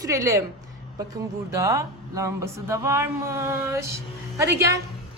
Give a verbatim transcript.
sürelim. Bakın burada lambası da varmış. Hadi gel.